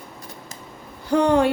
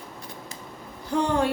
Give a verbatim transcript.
Ho